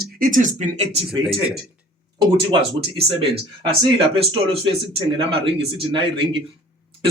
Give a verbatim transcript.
it has been activated ukuthi kwazi ukuthi isebenze. Asiyilapha esitolo sifike sikuthengela ama ring sithi nayi ring